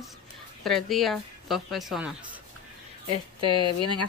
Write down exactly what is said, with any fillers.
Tres días, dos personas. Este, vienen a